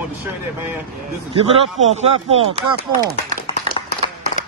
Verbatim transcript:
To share that, man. Yeah. This is Give it up for him. Clap for him. Clap for him.